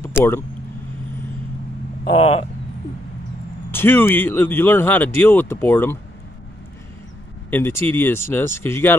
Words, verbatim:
boredom. Uh, two, you, you learn how to deal with the boredom and the tediousness, because you got